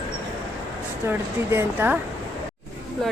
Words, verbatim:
ದೊಡ್ಡದಿದೆ ಅಂತ